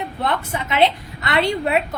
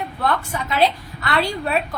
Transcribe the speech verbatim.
box আকারে আরি work